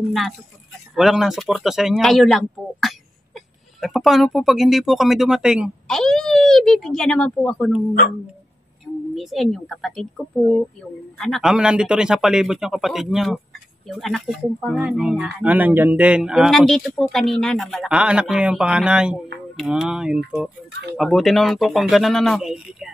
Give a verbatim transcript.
Nasuporta sa Walang nasuporta sa inyo? Kayo lang po. Eh, paano po pag hindi po kami dumating? Ay, bibigyan naman po ako nung yung misin, yung kapatid ko po, yung anak ko. Ah, nandito rin sa palibot yung kapatid oh, niyo? Yung anak ko pong panganay. Mm-hmm. na, ano, ah, nandyan din. Yung ah, nandito po kanina na malaki. Ah, anak niyo yung panganay. Ah, yun po. Mabuti naman po kung gano'n ano.